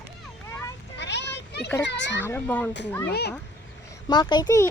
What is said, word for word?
ఇక్కడ చాలా బాగుంటుంది అన్నమాట. మాకైతే